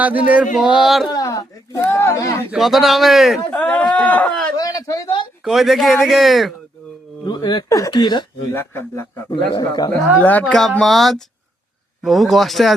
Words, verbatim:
দিনের পর কত নামে কই দেখি এদিকে ব্লাড কাপ মাছ বহু কষ্টে